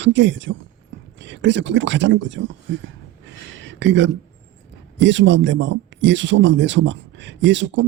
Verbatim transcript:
함께해야죠. 그래서 거기로 가자는 거죠. 그러니까 예수 마음 내 마음, 예수 소망 내 소망, 예수 꿈